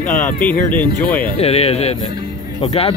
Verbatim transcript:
Uh, be here to enjoy it. It is, isn't it? Well, God